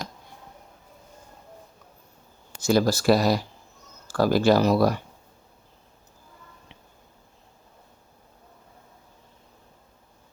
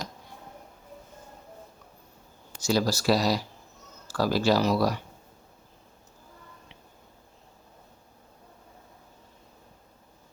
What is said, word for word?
Syllabus क्या है, कब एग्ज़ाम होगा।